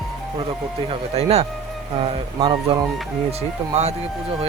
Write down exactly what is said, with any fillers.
ওটা তো করতেই হবে, তাই না? মানব জন্ম নিয়েছি, তো মা দিকে পুজো হয়ে